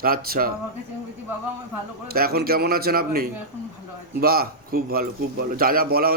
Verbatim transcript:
আচ্ছা, বাবা আমার ভালো করে। এখন কেমন আছেন আপনি? বাহ, খুব ভালো খুব ভালো। যা যা বলা